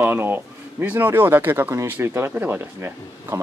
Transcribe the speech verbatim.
あの水の量だけ確認していただければですね、構いません。